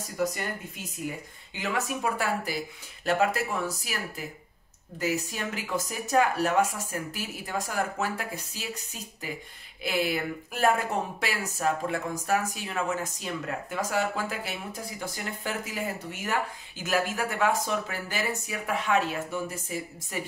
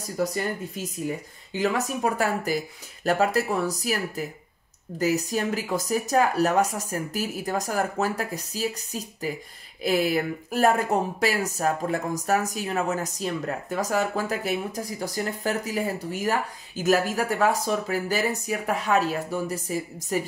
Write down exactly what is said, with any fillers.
situaciones difíciles. Y lo más importante, la parte consciente de siembra y cosecha la vas a sentir y te vas a dar cuenta que sí existe eh, la recompensa por la constancia y una buena siembra. Te vas a dar cuenta que hay muchas situaciones fértiles en tu vida y la vida te va a sorprender en ciertas áreas donde se, se